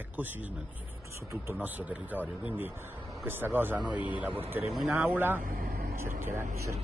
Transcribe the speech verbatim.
così su tutto il nostro territorio, quindi questa cosa noi la porteremo in aula, cercheremo